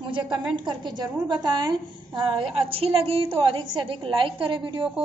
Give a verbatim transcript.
मुझे कमेंट करके ज़रूर बताएं। अच्छी लगी तो अधिक से अधिक लाइक करें वीडियो को।